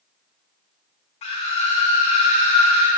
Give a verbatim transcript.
(no speech)